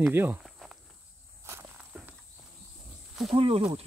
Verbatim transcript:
일이요? 코코이 여기서 어떻게